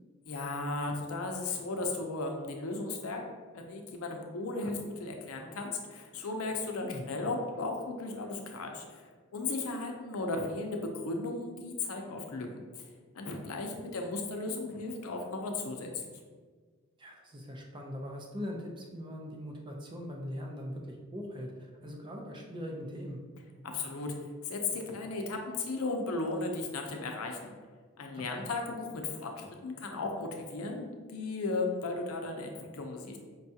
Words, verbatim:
Ja, also da ist es so, dass du, ähm, den Lösungswerk äh, Weg jemandem ohne Hilfsmittel erklären kannst. So merkst du dann schnell, ob auch wirklich alles klar ist. Unsicherheiten oder fehlende Begründungen, die zeigen oft Lücken. Ein Vergleich mit der Musterlösung hilft oft nochmal zusätzlich. Ja, das ist ja spannend. Aber hast du denn Tipps, wie man die Motivation beim Lernen dann wirklich hochhält? Also gerade bei schwierigen Themen. Absolut. Setz dir kleine Etappenziele und belohne dich nach dem Erreichen. Ein Okay. Lerntagebuch mit Fortschritten kann auch motivieren, die, äh, weil du da deine Entwicklung siehst.